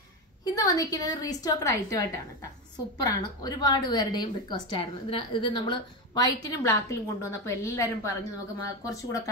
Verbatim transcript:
ഇന്ന് വന്നിരിക്കുന്നത് restocked item ആയിട്ടാണ് കേട്ടോ. സൂപ്പറാണ്. ഒരുപാട് പേരുടെയും റിക്വസ്റ്റ് ആയിരുന്നു. ഇതിന് ഇത് നമ്മൾ വൈറ്റിനും ബ്ലാക്കിലും കൊണ്ടുവന്നപ്പോൾ എല്ലാവരും പറഞ്ഞു നമുക്ക് കുറച്ചുകൂടെ